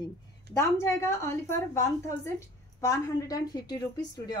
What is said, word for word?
দাম জায়গা only for one thousand one hundred fifty rupees today